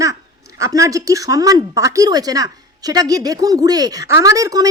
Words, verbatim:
না, আপনার যে কি সম্মান বাকি রয়েছে না, সেটা গিয়ে দেখুন ঘুরে। আমাদের কমেন্ট